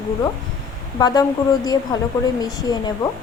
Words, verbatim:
গুঁড়ো বাদাম গুঁড়ো দিয়ে ভালো করে মিশিয়ে নেব।